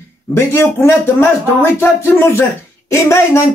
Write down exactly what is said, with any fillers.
Videokunata masta wichachimuzaq imaynan